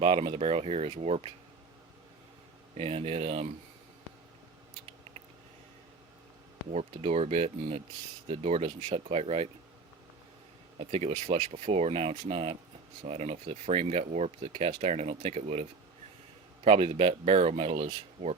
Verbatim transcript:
bottom of the barrel here is warped, and it um, warped the door a bit, and it's the door doesn't shut quite right. I think it was flush before, now it's not. So I don't know if the frame got warped, the cast iron, I don't think it would have. Probably the barrel metal is warped